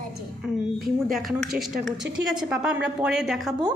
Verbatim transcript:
ভিমু দেখানোর চেষ্টা করছে। ঠিক আছে পাপা, আমরা পরে দেখাবো।